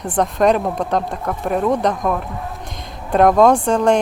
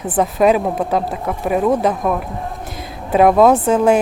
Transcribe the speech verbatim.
за ферму, бо там така природа гарна. Трава зелена.